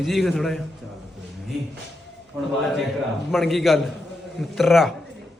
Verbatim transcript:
ਜੀ ਥੋੜਾ ਜਿਹਾ ਚੱਲ ਕੋਈ ਨਹੀਂ ਹੁਣ ਬਾਅਦ ਚੈੱਕ ਕਰਾ ਬਣ ਗਈ ਗੱਲ ਮਿੱਤਰਾ।